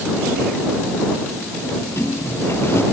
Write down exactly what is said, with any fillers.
(no speech)